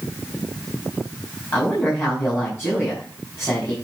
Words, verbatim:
"I wonder how he'll like Julia," said he.